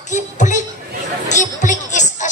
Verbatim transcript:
Kiplik. Kiplik is a